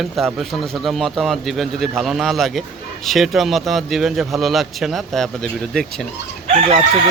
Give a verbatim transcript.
তারপরে সুন্দর সুন্দর মতামত দিবেন। যদি ভালো না লাগে সেটাও মতামত দিবেন যে ভালো লাগছে না, তাই আপনাদের ভিডিও দেখছেন। কিন্তু আজকে